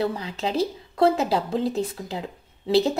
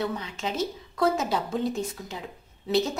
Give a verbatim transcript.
మాట్లాడి కొంత డబ్బుల్ని తీసుకుంటాడు. మిగతా